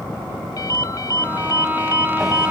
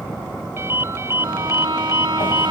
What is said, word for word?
(no speech)